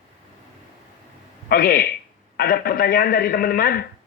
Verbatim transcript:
Oke, ada pertanyaan dari teman-teman?